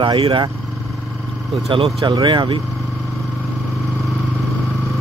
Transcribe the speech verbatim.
आ ही रहा है, तो चलो चल रहे हैं अभी।